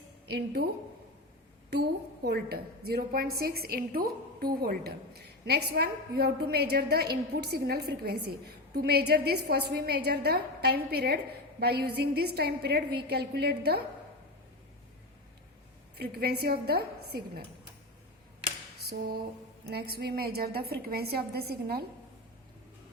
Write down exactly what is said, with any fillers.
into two whole turn, zero point six into two whole turn. Next one, you have to measure the input signal frequency. To measure this, first we measure the time period. By using this time period, we calculate the frequency of the signal. So next we measure the frequency of the signal.